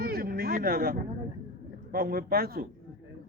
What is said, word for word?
Mti mwingine aka pamwe paso